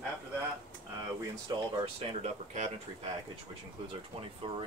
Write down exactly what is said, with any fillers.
After that, uh, we installed our standard upper cabinetry package, which includes our twenty-four